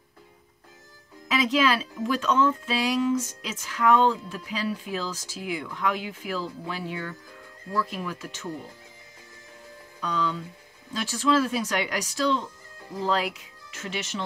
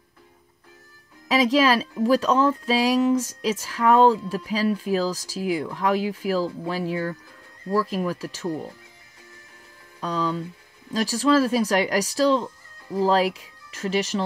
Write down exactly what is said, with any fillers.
And again, with all things, it's how the pen feels to you, how you feel when you're working with the tool. Um, which is one of the things I, I still like traditional